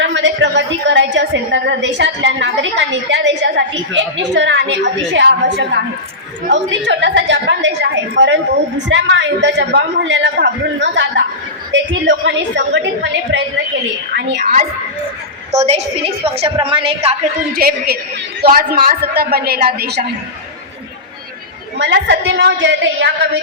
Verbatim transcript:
मध्ये प्रगती करायची असेल तर देशातल्या नागरिकांनी त्या देशासाठी एकनिष्ठ राहणे अतिशय आवश्यक आहे। अगदी छोटासा जपान देश आहे, परंतु दुसऱ्या महायुद्धाच्या बॉम्ब हल्ल्याला घाबरून न जाता तेथील लोकांनी संघटितपणे प्रयत्न केले आणि आज तो देश फिनिक्स पक्षाप्रमाणे काखेतून झेप घेत तो आज महासत्ता बनलेला देश आहे। मला सत्यमेव जयते या कविते